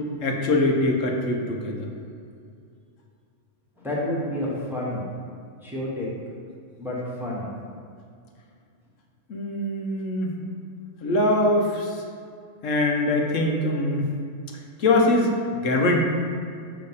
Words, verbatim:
actually take a trip together. That would be a fun, chaotic, but fun. Mm, Loves, and I think um, chaos is guaranteed.